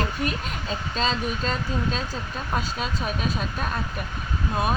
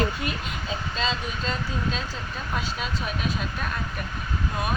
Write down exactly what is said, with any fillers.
উঠি একটা দুইটা তিনটা চারটা পাঁচটা ছয়টা সাতটা আটটা নয়